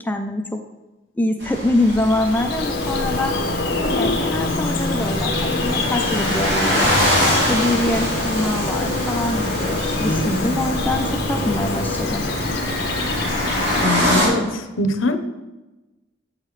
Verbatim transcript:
kendimi çok iyi hissetmediğim zamanlarda ama sonradan yani genel soruları böyle yine takdir ediyorum. İşte bir yarışma var falan düşündüm. O yüzden çok takmaya başladım. Evet. Sen?